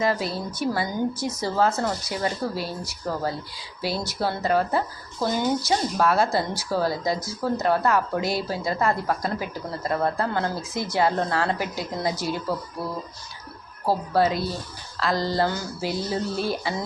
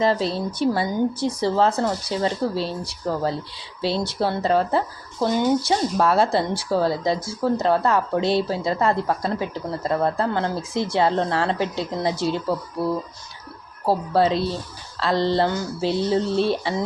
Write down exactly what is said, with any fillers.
వేయించి మంచి సువాసన వచ్చే వరకు వేయించుకోవాలి. వేయించుకున్న తర్వాత కొంచెం బాగా దంచుకోవాలి. దంచుకున్న తర్వాత ఆ పొడి అయిపోయిన తర్వాత అది పక్కన పెట్టుకున్న తర్వాత మనం మిక్సీ జార్లో నానబెట్టుకున్న జీడిపప్పు, కొబ్బరి, అల్లం, వెల్లుల్లి అన్ని